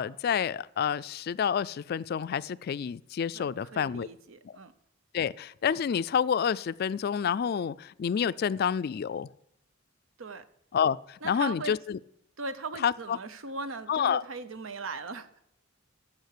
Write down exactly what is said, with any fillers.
呃，在，呃，十到二十分钟还是可以接受嗯，可以的范围。理解，嗯。对，但是你超过二十分钟，然后你没有正当理由对，哦，然后那他你就是会对，他会他说怎么说呢？就是嗯。他已经没来了。